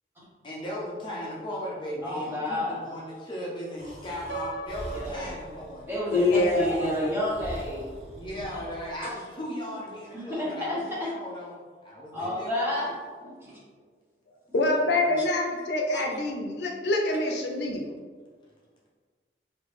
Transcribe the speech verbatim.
And there was a tiny part back then. Oh, God. Going to chubbies and scouting off. There was a tiny part. There was a yeah. at a young age. Yeah, like, I was too young to get into it. I was oh, God. Well, baby, now you check I D. Look, look at Miss Shanita.